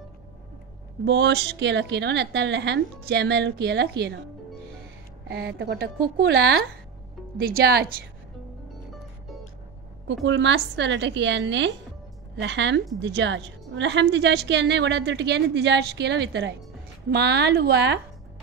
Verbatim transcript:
බෝෂ් කියලා කියනවා නැත්නම් ලැහම් ජැමල් කියලා කියනවා. එතකොට කුකුලා දිජාජ්. කුකුල් මස් වලට කියන්නේ ලැහම් දිජාජ්. ලැහම් දිජාජ් කියන්නේ ගොඩක් දුරට කියන්නේ දිජාජ් කියලා විතරයි. මාළුවා